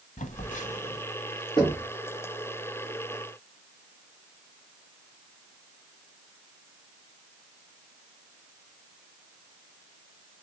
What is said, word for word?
(no speech)